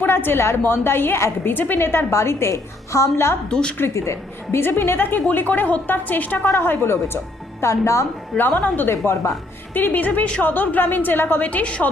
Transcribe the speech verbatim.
বাঁকুড়া জেলার মন্দাইয়ে এক বিজেপি নেতার বাড়িতে হামলা দুষ্কৃতীদের। বিজেপি নেতাকে গুলি করে হত্যার চেষ্টা করা হয় বলে অভিযোগ। তার নাম রামানন্দ দেব বর্মা। তিনি বিজেপির সদর গ্রামীণ জেলা কমিটির